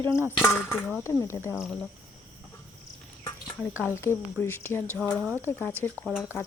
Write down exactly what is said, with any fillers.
ছিল না, আজকে রোদ্দুর হওয়াতে মেলে দেওয়া হলো। আর কালকে বৃষ্টি আর ঝড় হওয়াতে গাছের কলার কাঠ